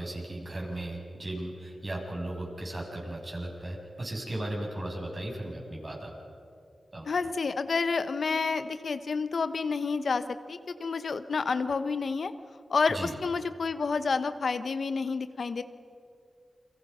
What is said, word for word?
जैसे कि घर में जिम या आपको लोगों के साथ करना अच्छा लगता है? बस इसके बारे में थोड़ा-सा बताइए फिर मैं अपनी बात आप अब हाँ जी, अगर मैं देखिए जिम तो अभी नहीं जा सकती क्योंकि मुझे उतना अनुभव भी नहीं है और जी। उसके मुझे कोई बहुत ज़्यादा फ़ायदे भी नहीं दिखाई देते।